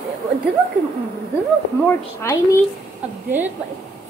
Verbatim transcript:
They look, they look more shiny a bit, like